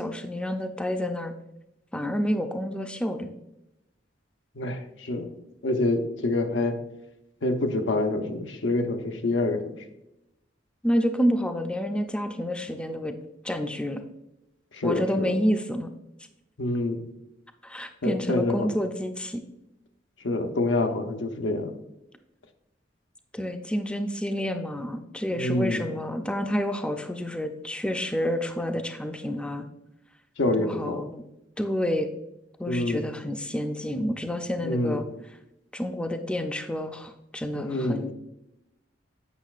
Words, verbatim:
小时，你让他待在那儿，反而没有工作效率。哎，是的，而且这个还还不止八个小时，十个小时、十一二个小时。那就更不好了，连人家家庭的时间都给占据了，我这都没意思了。嗯，变成了工作机器。是的，东亚好像就是这样。对，竞争激烈嘛，这也是为什么。当然它有好处，就是确实出来的产品啊，效率很高。对，都是觉得很先进。我知道现在那个中国的电车真的很